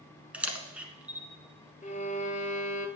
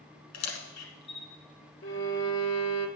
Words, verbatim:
(no speech)